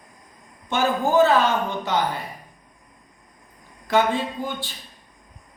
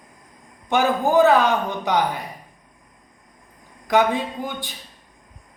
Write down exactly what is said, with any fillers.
पर हो रहा होता है। कभी कुछ